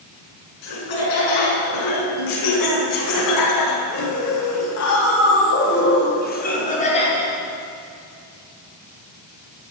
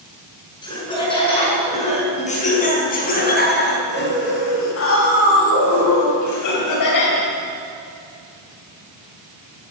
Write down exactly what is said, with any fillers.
Oh.